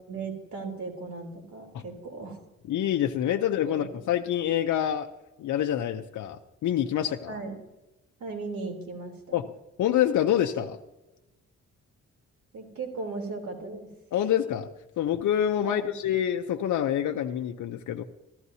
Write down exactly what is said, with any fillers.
名探偵コナンとか結構。いいですね。名探偵コナン、最近映画やるじゃないですか。見に行きましたか？はい。はい、見に行きました。あ、本当ですか？どうでした？で結構面白かったです。あ、本当ですか？そう、僕も毎年、そう、コナンは映画館に見に行くんですけど、